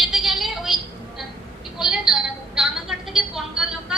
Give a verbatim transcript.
যেতে গেলে ওই কি বললেন রানাঘাট থেকে বনগাঁ লোকাল